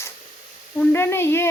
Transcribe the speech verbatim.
ఉండనే